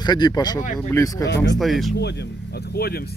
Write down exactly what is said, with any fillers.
Ходи, Паша, близко, там стоишь. Отходим, отходим.